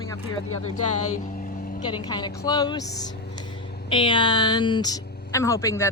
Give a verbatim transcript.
Up here the other day, getting kind of close, and I'm hoping that